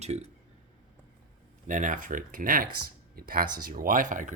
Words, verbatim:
tooth. Then after it connects, it passes your Wi-Fi